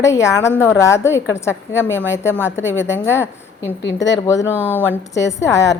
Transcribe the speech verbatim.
ఇక్కడ ఈ ఆనందం రాదు. ఇక్కడ చక్కగా మేమైతే మాత్రం ఈ విధంగా ఇంటి ఇంటి దగ్గర భోజనం వంట చేసి